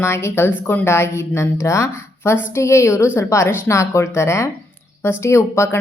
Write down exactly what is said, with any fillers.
ಚೆನ್ನಾಗಿ ಕಲಿಸ್ಕೊಂಡಾಗಿದ ನಂತರ ಫಸ್ಟಿಗೆ ಇವರು ಸ್ವಲ್ಪ ಅರಿಶಿನ ಹಾಕ್ಕೊಳ್ತಾರೆ. ಫಸ್ಟಿಗೆ ಉಪ್ಪು ಹಾಕೊಂಡು